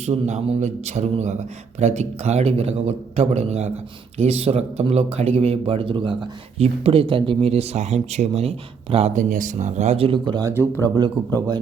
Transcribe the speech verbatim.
యేసు నామంలో జరుగునుగాక. ప్రతి కాడి విరగొట్టబడునుగాక. యేసు రక్తంలో కడిగి వేయబడుదురుగాక. ఇప్పుడే తండ్రి మీరే సహాయం చేయమని ప్రార్థన చేస్తున్నాను. రాజులకు రాజు, ప్రభులకు ప్రభు